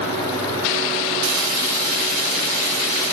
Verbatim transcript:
(no speech)